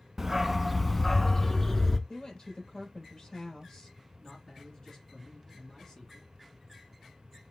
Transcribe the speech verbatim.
We went to the carpenter's house. Not that, it's just funny and my secret.